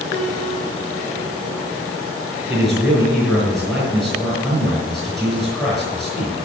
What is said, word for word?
It is real either of his likeness or unlikeness to Jesus Christ to speak.